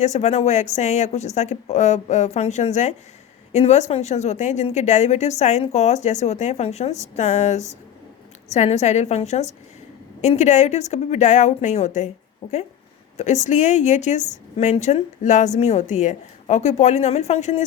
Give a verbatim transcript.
जैसे one over x हैं या कुछ इस तरह के फंक्शंस हैं, इन्वर्स फंक्शंस होते हैं जिनके डेरिवेटिव साइन कॉस जैसे होते हैं फंक्शंस, साइनोसाइडल फंक्शंस, इनके डेरिवेटिव्स कभी भी डाई आउट नहीं होते। ओके, तो इसलिए ये चीज़ मेंशन लाजमी होती है। और कोई पॉलिनॉमियल फंक्शन